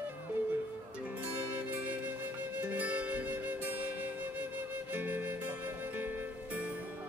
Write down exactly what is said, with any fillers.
(no speech)